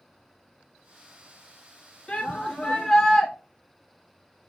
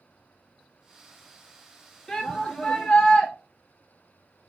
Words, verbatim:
Get those